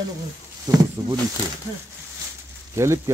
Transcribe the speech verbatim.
Çok uslu bu iki. Gelip